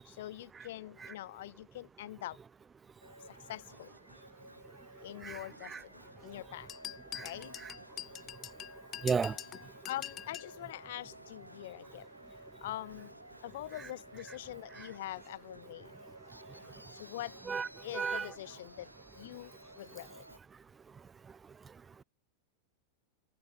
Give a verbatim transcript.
So you can, you know, uh, you can end up successfully in your destiny, in your path, right? Yeah. Um, I just want to ask you here again. Um, of all the des- decision that you have ever made, so what is the decision that you regretted?